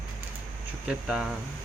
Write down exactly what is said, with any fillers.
죽겠다.